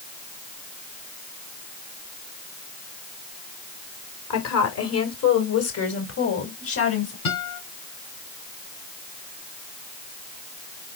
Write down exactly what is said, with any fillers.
I caught a handful of whiskers and pulled, shouting something.